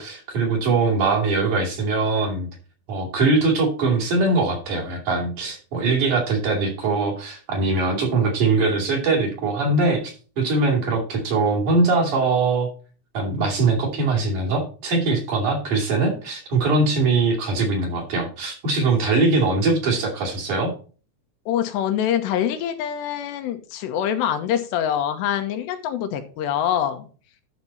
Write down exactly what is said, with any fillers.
그리고 좀 마음의 여유가 있으면 어, 글도 조금 쓰는 것 같아요. 약간 뭐 일기 같을 때도 있고 아니면 조금 더 긴 글을 쓸 때도 있고 한데 요즘엔 그렇게 좀 혼자서 약간 맛있는 커피 마시면서 책 읽거나 글 쓰는 좀 그런 취미 가지고 있는 것 같아요. 혹시 그럼 달리기는 언제부터 시작하셨어요? 오, 저는 달리기는 지- 얼마 안 됐어요. 한 일 년 정도 됐고요.